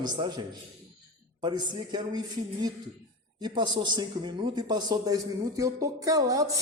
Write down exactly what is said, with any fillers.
tá, gente? Parecia que era um infinito. E passou cinco minutos, e passou dez minutos, e eu tô calado.